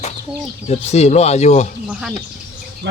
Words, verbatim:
เอฟซีรออยู่บ่ทัน